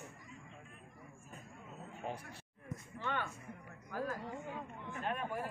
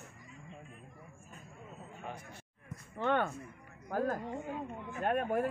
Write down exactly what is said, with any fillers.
Ah, wala. Wala,